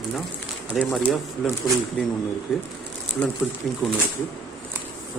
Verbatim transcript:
அப்படின்னா அதே மாதிரியே ஃபுல் அண்ட் ஃபுல் க்ரீன் ஒன்று இருக்குது, ஃபுல் அண்ட் ஃபுல் பிங்க் ஒன்று இருக்குது.